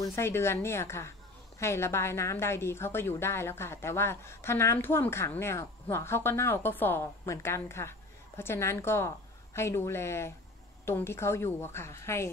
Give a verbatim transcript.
ไส้เดือนเนี่ยค่ะให้ระบายน้ำได้ดีเขาก็อยู่ได้แล้วค่ะแต่ว่าถ้าน้ำท่วมขังเนี่ยหัวเขาก็เน่าก็ฝ่อเหมือนกันค่ะเพราะฉะนั้นก็ให้ดูแลตรงที่เขาอยู่อะค่ะให้